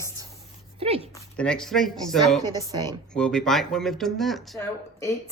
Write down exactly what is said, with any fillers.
three. The next three. Exactly so the same. We'll be back when we've done that. So it